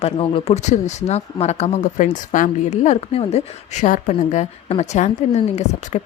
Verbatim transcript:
பாருங்கள். உங்களுக்கு பிடிச்சிருந்துச்சுன்னா மறக்காமல் உங்கள் ஃப்ரெண்ட்ஸ், ஃபேமிலி எல்லாருக்குமே வந்து ஷேர் பண்ணுங்கள். நம்ம சேனலை நீங்கள் சப்ஸ்கிரைப்